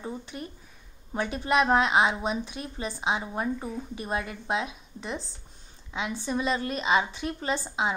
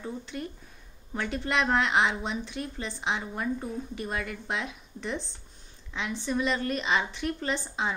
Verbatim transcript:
two three multiply by R one three plus R one two divided by this, and similarly R three plus R